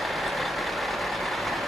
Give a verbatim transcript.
(no speech)